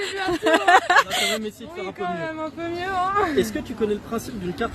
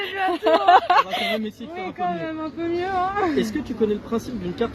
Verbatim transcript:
Ça va essayer de faire un peu mieux. Un peu mieux hein. Est-ce que tu connais le principe d'une carte